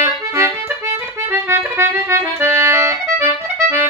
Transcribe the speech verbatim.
(no speech)